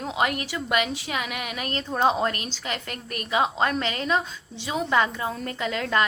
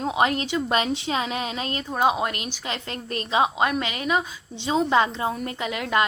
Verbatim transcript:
हूँ। और ये जो बंच आना है ना, ये थोड़ा ऑरेंज का इफेक्ट देगा। और मैंने ना जो बैकग्राउंड में कलर डाल